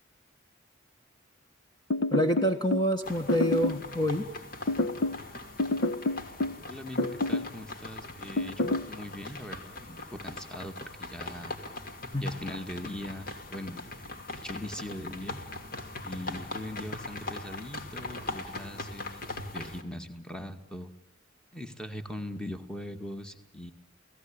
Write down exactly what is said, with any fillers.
Hola, ¿qué tal? ¿Cómo vas? ¿Cómo te ha ido hoy? Hola amigo, ¿qué tal? ¿Cómo estás? Eh, yo muy bien, la verdad, un poco cansado porque ya, ya es final de día, bueno, de hecho inicio de día y tuve un día bastante pesadito, tuve clases, fui al gimnasio un rato, me distraje con videojuegos y